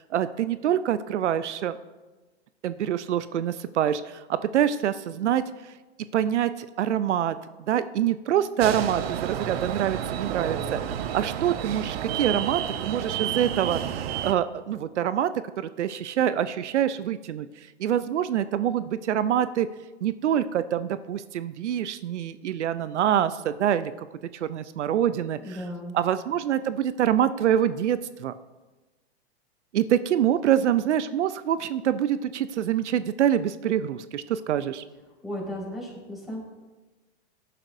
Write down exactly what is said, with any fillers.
А, ты не только открываешь, э, берешь ложку и насыпаешь, а пытаешься осознать и понять аромат, да, и не просто аромат из разряда нравится, не нравится, а что ты можешь, какие ароматы ты можешь из этого, э, ну вот аромата, который ты ощуща- ощущаешь, вытянуть. И, возможно, это могут быть ароматы не только там, допустим, вишни или ананаса, да, или какой-то черной смородины, Да. а, возможно, это будет аромат твоего детства. И таким образом, знаешь, мозг, в общем-то, будет учиться замечать детали без перегрузки. Что скажешь? Ой, да, знаешь, вот на самом